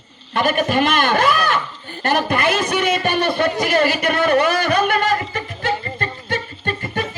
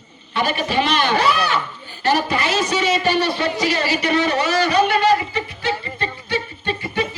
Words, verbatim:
ಅದಕ್ಕೆ ತಮ್ಮ ನನ್ನ ತಾಯಿ ಸೀರೆ ತಂದು ಸ್ವಚ್ಛಗೆ ಒಗಿತೀರಿ ನೋಡು.